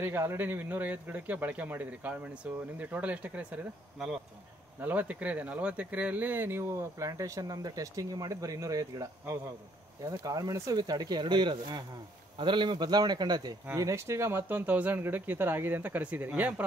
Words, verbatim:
ಈಗ ಆಲ್ರೆಡಿ ನೀವು ಇನ್ನೂರ ಐವತ್ತು ಗಿಡಕ್ಕೆ ಬಳಕೆ ಮಾಡಿದ್ರಿ ಕಾಳುಮೆಣಸು. ನಿಮ್ದು ಟೋಟಲ್ ಎಷ್ಟು ಎಕರೆ ಸರ್ ಇದು? ನಲವತ್ತು ನಲವತ್ತು ಎಕರೆ ಇದೆ. ನಲವತ್ತು ಎಕರೆಯಲ್ಲಿ ನೀವು ಪ್ಲಾಂಟೇಶನ್ ನಮ್ದು ಟೆಸ್ಟಿಂಗ್ ಮಾಡಿದ್ ಬರೀ ಇನ್ನೂರ ಐವತ್ತು ಗಿಡ. ಹೌದು ಹೌದು. ಯಾಕಂದ್ರೆ ಕಾಳುಮೆಣಸು ವಿತ್ ಅಡಿಕೆ ಎರಡು ಇರೋದು, ಅದರಲ್ಲಿ ನಿಮಗೆ ಬದಲಾವಣೆ ಕಂಡೈತಿ. ಈ ನೆಕ್ಸ್ಟ್ ಈಗ ಮತ್ತೊಂದು ತೌಸಂಡ್ ಗಿಡಕ್ಕೆ ಈ ತರ ಆಗಿದೆ ಅಂತ ಕರೆಸಿದಿರಿ. ಏನ್